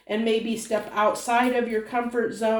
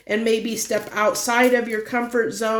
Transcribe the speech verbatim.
and maybe step outside of your comfort zone